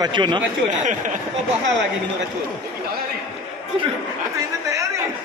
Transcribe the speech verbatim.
Racun, no? Racun. Kau buat hal lagi minum racun. Tak ada ni. Aku ingat tak ada ni.